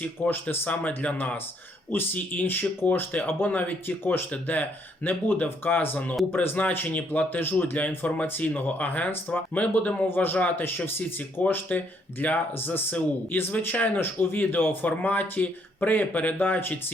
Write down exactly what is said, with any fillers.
ці кошти саме для нас. Усі інші кошти, або навіть ті кошти, де не буде вказано у призначенні платежу для інформаційного агентства, ми будемо вважати, що всі ці кошти для зе се у. І, звичайно ж, у відеоформаті при передачі ці